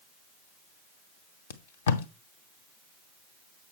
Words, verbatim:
(no speech)